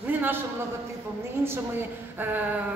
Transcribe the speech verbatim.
ні нашим логотипом, ні іншими е